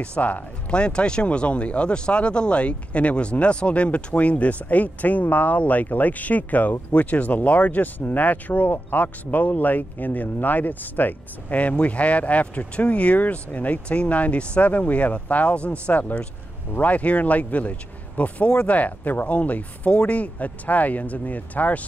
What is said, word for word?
side. Plantation was on the other side of the lake, and it was nestled in between this eighteen mile lake, Lake Chicot, which is the largest natural oxbow lake in the United States. And we had, after two years in eighteen ninety-seven, we had a thousand settlers right here in Lake Village. Before that, there were only forty Italians in the entire